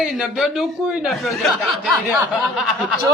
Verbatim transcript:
那边都贵，那边在大街上。